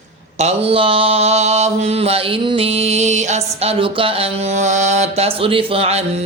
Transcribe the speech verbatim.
اللهم إني أسألك أن تصرف عني